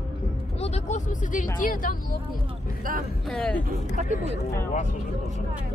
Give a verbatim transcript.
Ну до космоса долетит, а там лопнет. Да. Э, так и будет. У вас уже тоже.